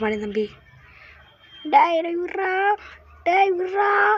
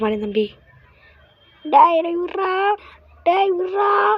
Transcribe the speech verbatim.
மாட்டேன் தம்பி. டேய் விட்றா, டேய் விட்றா.